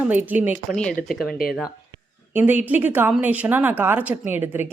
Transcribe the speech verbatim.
நம்ம இட்லி மேக் பண்ணி எடுத்துக்க வேண்டியதுதான். இந்த இட்லிக்கு காம்பினேஷனாக நான் கார சட்னி எடுத்திருக்கேன்.